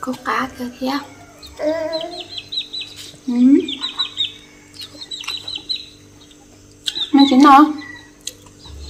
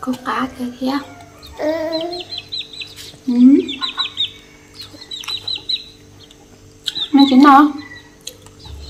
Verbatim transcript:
Có cá kìa kìa. Ừ. Nó chín không?